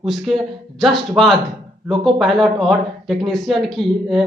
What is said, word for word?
उसके जस्ट बाद loco pilot और टेक्नीशियन की